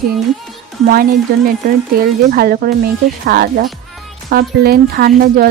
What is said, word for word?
ময়নের জন্য একটু তেল দিয়ে ভালো করে মেখে সাদা প্লেন ঠান্ডা জল